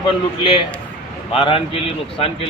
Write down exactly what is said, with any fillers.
पण लुटले, मारहाण केली, नुकसान केले.